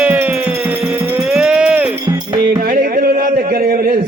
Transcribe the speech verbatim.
నేను అడిగితే నా దగ్గర ఏం లేదు